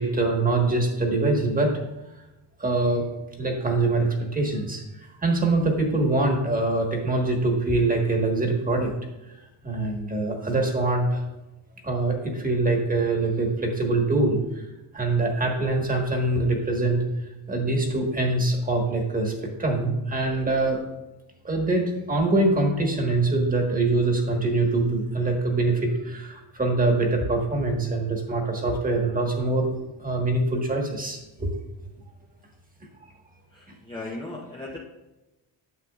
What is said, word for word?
with uh, not just the devices but uh, like consumer expectations. And some of the people want uh, technology to feel like a luxury product, and uh, others want uh, it feel like a, like a flexible tool. And uh, Apple and Samsung represent uh, these two ends of like a spectrum, and uh, uh, that ongoing competition ensures that uh, users continue to uh, like uh, benefit from the better performance and the smarter software and also more uh, meaningful choices. Yeah, you know, another